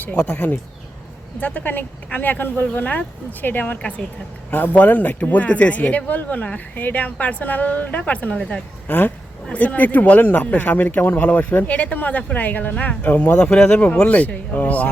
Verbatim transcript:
কথাখানি যতখানি আমি এখন বলবো না, সেটা আমার কাছেই থাক। হ্যাঁ বলেন না, একটু বলতে চেয়েছিলেন। এটা বলবো না, এটা পার্সোনালটা পার্সোনালে থাক। হ্যাঁ একটু বলেন না, আপনার স্বামীর কেমন ভালোবাসবেন? এটা তো মজা ফুরাই গেল না, মজা ফুরাই যাবে বললেই।